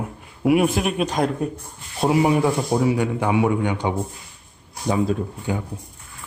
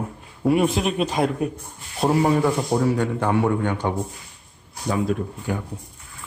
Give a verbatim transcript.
음료 쓰레기 다 이렇게 거름망에다 다 버리면 되는데 안 버리고 그냥 가고 남들이 보게 하고